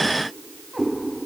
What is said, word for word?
(no speech)